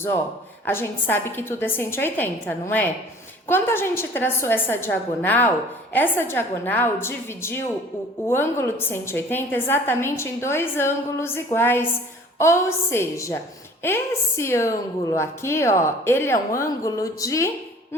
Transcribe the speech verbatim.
ó, a gente sabe que tudo é cento e oitenta, não é? Quando a gente traçou essa diagonal, essa diagonal dividiu o, o ângulo de cento e oitenta exatamente em dois ângulos iguais. Ou seja, esse ângulo aqui, ó, ele é um ângulo de